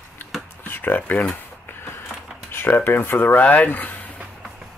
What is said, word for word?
strap in strap in for the ride.